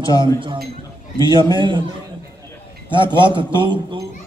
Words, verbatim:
Villamer, ta kwa tu